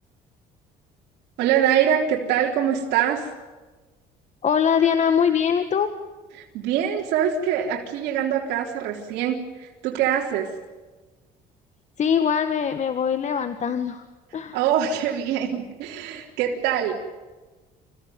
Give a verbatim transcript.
Hola Daira, ¿qué tal? ¿Cómo estás? Hola Diana, muy bien, ¿y tú? Bien, sabes que aquí llegando a casa recién, ¿tú qué haces? Sí, igual me, me voy levantando. Oh, qué bien. ¿Qué tal?